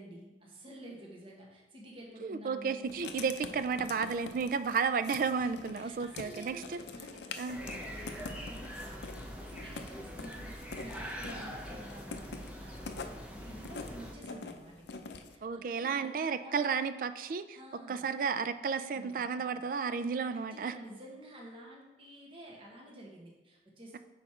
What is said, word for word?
అస్సలు లేదు నిజంగా. సిటీకి వెళ్ళిపోతుంది. ఓకే, ఇదే పిక్ అనమాట. బాధ లేదు, ఇంకా బాధపడ్డారేమో అనుకున్నావు. So okay okay next okay. ఎలా అంటే రెక్కలు రాని పక్షి ఒక్కసారిగా రెక్కలు వస్తే ఎంత ఆనందపడుతుందో ఆ రేంజ్లో అనమాట. నిజంగా అలాంటిదే అలానే జరిగింది. వచ్చేసి